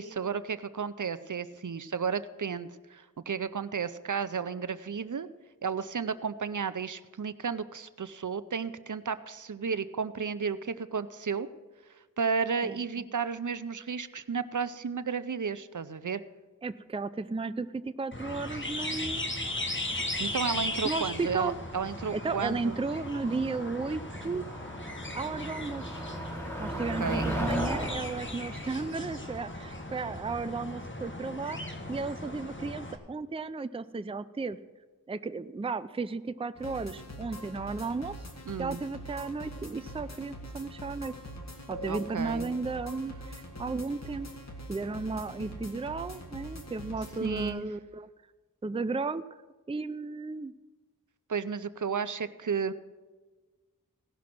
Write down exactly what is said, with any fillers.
Isso, agora o que é que acontece? É assim, isto agora depende. O que é que acontece? Caso ela engravide, ela sendo acompanhada e explicando o que se passou, tem que tentar perceber e compreender o que é que aconteceu para evitar os mesmos riscos na próxima gravidez, estás a ver? É porque ela teve mais do que vinte e quatro horas no... Então ela entrou no quando? Ela, ela entrou então, quando? Ela entrou no dia oito, à hora do almoço. Nós tivemos okay. de manhã, ela é nas câmaras, foi à hora do almoço que foi para lá, e ela só teve a criança ontem à noite, ou seja, ela teve, a, vá, fez vinte e quatro horas ontem na hora do almoço, hum. e ela teve até à noite, e só a criança só nasceu à noite. Ela teve okay. internada ainda há, um, há algum tempo. Fizeram uma epidural, né? Teve lá toda, toda a grog e... Pois, mas o que eu acho é que